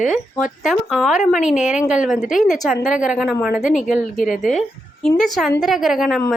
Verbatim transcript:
மொத்தம் ஆறு மணி நேரங்கள் வந்துட்டு இந்த சந்திர கிரகணமானது நிகழ்கிறது. இந்த சந்திர கிரகணம்